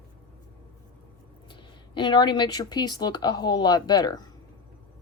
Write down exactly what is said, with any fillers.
And it already makes your piece look a whole lot better.